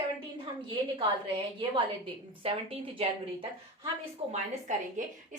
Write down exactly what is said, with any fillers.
Seventeen हम ये निकाल रहे हैं, ये वाले दिन सेवनटीन जनवरी तक हम इसको माइनस करेंगे।